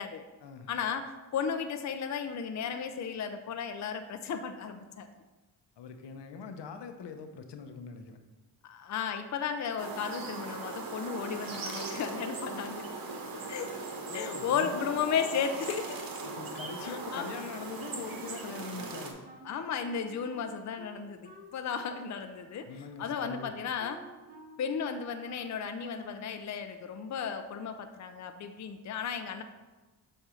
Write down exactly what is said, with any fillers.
ஆனா பொண்ணு வீட்டு சைடுல தான் இவனுக்கு நேரமே சரியில்லாத போல எல்லாரும் பிரச்சனை பண்ண ஆரம்பிச்சாங்க. அவருக்கு என்ன ஜாதகத்துல ஏதோ பிரச்சனை இருக்குன்னு நினைக்கிறேன். ஆ இப்பதாங்க ஒரு காதல் திருமணம் வந்து பொண்ணு ஓடி வந்து சொன்னாங்க. ஒரு குடும்பமே சேர்த்து ஆமா இந்த ஜூன் மாசம் தான் நடந்தது. இப்பதான் நடந்தது. அதான் வந்து பாத்தீங்கன்னா பெண்ணு வந்து பார்த்தீங்கன்னா என்னோட அண்ணி வந்து பார்த்தீங்கன்னா இல்லை எனக்கு ரொம்ப கொடுமைப்படுத்துறாங்க அப்படி இப்படின்ட்டு. ஆனால் எங்கள் அண்ணா